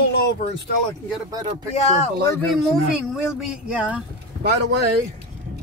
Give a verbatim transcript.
Pull over and Stella can get a better picture yeah, of the lighthouse. Yeah, we'll be moving. We'll be, yeah. By the way,